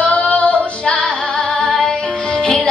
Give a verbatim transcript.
so shy. He